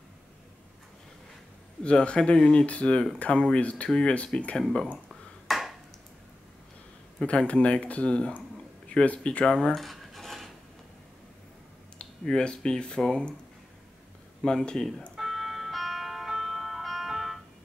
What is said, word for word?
The header unit comes with two U S B cables. You can connect U S B driver, U S B phone mounted.